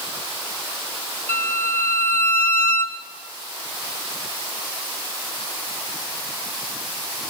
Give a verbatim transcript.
(no speech)